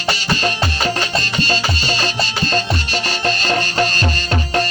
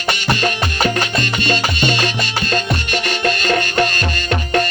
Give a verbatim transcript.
(no speech)